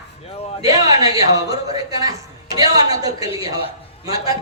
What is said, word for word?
देवानं घ्यावा, बरोबर आहे का नाही? देवानं दखल घ्यावा. मग आता